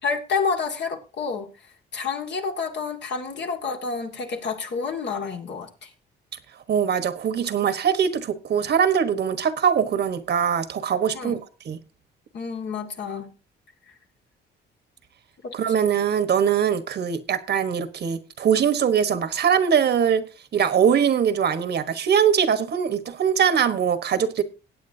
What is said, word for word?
갈 때마다 새롭고, 장기로 가던 단기로 가던 되게 다 좋은 나라인 것 같아. 어, 맞아. 거기 정말 살기도 좋고 사람들도 너무 착하고 그러니까 더 가고 싶은 것 응, 같아. 응, 맞아. 그렇지. 그러면은 너는 그 약간 이렇게 도심 속에서 막 사람들이랑 어울리는 게 좋아? 아니면 약간 휴양지 가서 혼, 혼자나 뭐 가족들